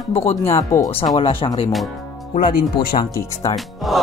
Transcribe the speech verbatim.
Bukod nga po sa wala siyang remote, wala din po siyang kickstart.